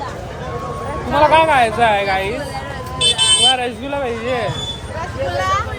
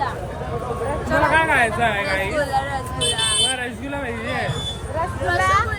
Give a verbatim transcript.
तुम्हाला काय खायचं आहे काही? रसगुल्ला पाहिजे.